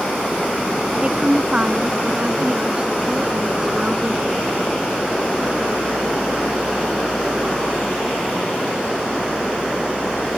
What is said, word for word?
Take from the fire without the obstacle and it's well heated.